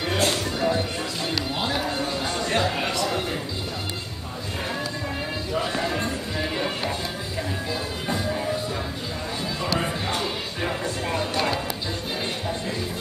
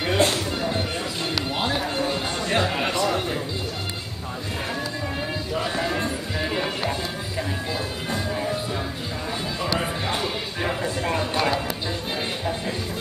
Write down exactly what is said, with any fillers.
You want it? Yeah, absolutely. All right.